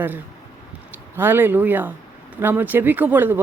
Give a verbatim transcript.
ஹல்லேலூயா. நம்ம ஜெபிக்கும் பொழுது